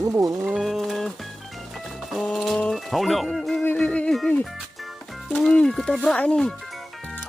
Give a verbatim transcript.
buồn. Oh no. Wih, ketabrak ini.